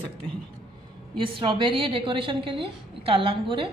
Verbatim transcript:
सकते हैं। ये स्ट्रॉबेरी है डेकोरेशन के लिए, काला अंगूर है।